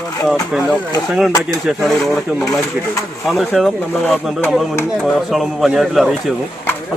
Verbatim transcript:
പിന്നെ പ്രശ്നങ്ങൾ ഉണ്ടാക്കിയതിന് ശേഷമാണ് ഈ റോഡൊക്കെ നന്നാക്കി കിട്ടിയത്. ആ നിഷേധം നമ്മുടെ ഭാഗത്തുണ്ട്. നമ്മൾ മുൻ വർഷങ്ങൾ മുമ്പ് പഞ്ചായത്തിൽ അറിയിച്ചിരുന്നു.